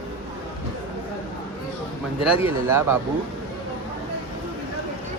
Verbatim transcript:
मंदिरात गेलेला बाबू